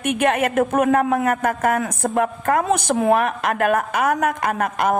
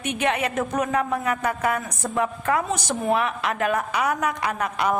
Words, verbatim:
tiga ayat dua puluh enam mengatakan, sebab kamu semua adalah anak-anak Allah.